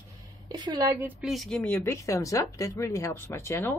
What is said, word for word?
If you liked it, please give me a big thumbs up. That really helps my channel.